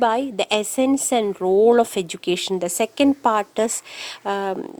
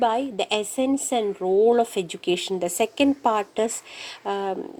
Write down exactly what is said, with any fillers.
by the essence and role of education. The second part is um,